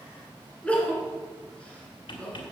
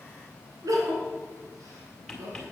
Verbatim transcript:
(no speech)